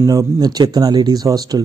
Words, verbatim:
uh, Chetna Ladies Hostel.